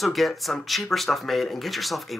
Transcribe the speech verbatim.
get some cheaper stuff made and get yourself a